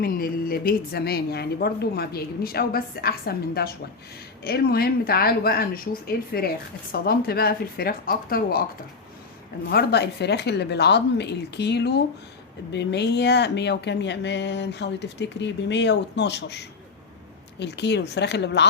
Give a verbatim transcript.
من البيت زمان يعني برضو ما بيعجبنيش قوي بس احسن من ده شويه. المهم تعالوا بقى نشوف ايه الفراخ. اتصدمت بقى في الفراخ اكتر واكتر. النهارده الفراخ اللي بالعظم الكيلو بمية مية وكام يا امان؟ حاولي تفتكري. بمية واتناشر الكيلو الفراخ اللي بالعظم